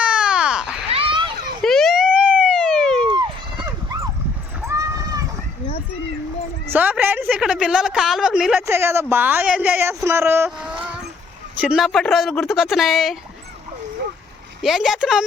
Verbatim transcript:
So friends, ఇక్కడ పిల్లలు కాలువకు నీళ్ళు వచ్చాయి కదా, బాగా ఎంజాయ్ చేస్తున్నారు. చిన్నప్పటి రోజులు గుర్తుకొచ్చినాయి. ఏం చేస్తున్నావు?